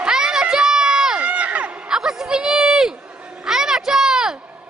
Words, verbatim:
Allez Mathieu! Après c'est fini! Allez Mathieu!